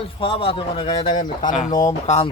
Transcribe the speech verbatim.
সব আছে মনে করেন, দেখেন কানের নোম, কান